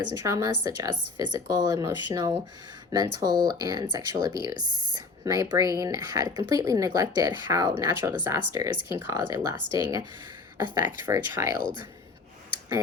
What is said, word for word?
trauma such as physical, emotional, mental, and sexual abuse. My brain had completely neglected how natural disasters can cause a lasting effect for a child.